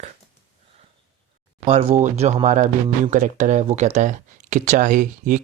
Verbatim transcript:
और वो जो हमारा भी न्यू कैरेक्टर है वो कहता है कि चाहे ये